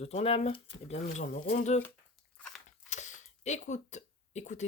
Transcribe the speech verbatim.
de ton âme, eh bien nous en aurons deux. Écoute, écoutez